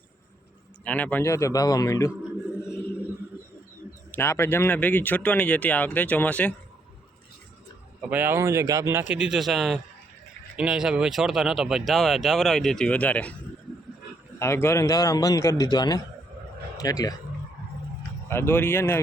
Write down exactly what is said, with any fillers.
આને પણ જો તો ભાવવા માંડ્યું ને આપણે જમને ભેગી છૂટવાની જ હતી આ વખતે ચોમાસે તો ભાઈ આવું જે ગાબ નાખી દીધું છે એના હિસાબે ભાઈ છોડતા નહોતો ભાઈ ધાવા ધાવરાવી દેતી વધારે હવે ગોરીને ધાવરામાં બંધ કરી દીધું આને એટલે આ દોરી છે ને